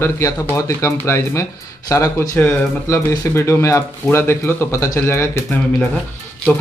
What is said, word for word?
Order किया था बहुत ही कम प्राइस में। सारा कुछ मतलब इस वीडियो में आप पूरा देख लो तो पता चल जाएगा कितने में मिला था। तो